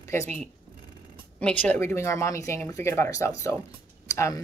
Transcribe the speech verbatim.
because we make sure that we're doing our mommy thing and we forget about ourselves. So um